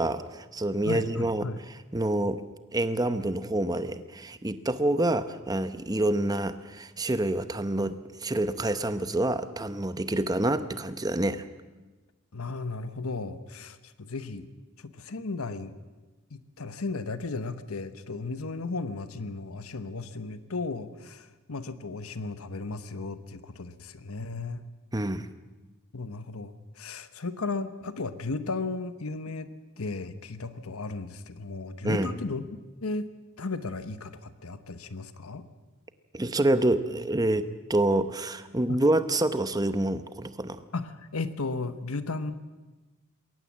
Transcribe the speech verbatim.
その宮島の沿岸部の方まで行った方があいろんな種類は堪能種類の海産物は堪能できるかなって感じだね。まあ、なるほど。ちょっとぜひ、ちょっと仙台行ったら仙台だけじゃなくて、ちょっと海沿いの方の町にも足を伸ばしてみると、まあちょっと美味しいもの食べれますよっていうことですよね。うん。なるほど、なるほど。それから、あとは牛タン有名って聞いたことはあるんですけども、牛タンってどうやって食べたらいいかとかってあったりしますか？それはど、えーっと、分厚さとかそういうものことかな。あ、えっと、牛タン